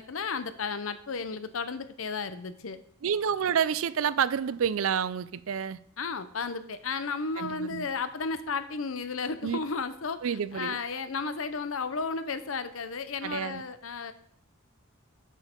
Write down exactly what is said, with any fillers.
அந்த த நட்பு எங்களுக்கு தொடர்ந்துகிட்டே தான் இருந்துச்சு. நீங்க உங்களோட விஷயத்தெல்லாம் பகிர்ந்துப்பீங்களா அவங்க கிட்ட? ஆ பகிர்ந்துப்பேன். அ நம்ம வந்து கண்டிப்பாங்க. அப்பதானே ஸ்டார்ட்டிங் இதுல ம். இருக்கோம். ஸோ புரியுது, அ புரியுது. எ நம்ம சைடு வந்து அவ்வளோ ஒண்ணும் பெருசா இருக்காது. என்னோட கிடையாது. அ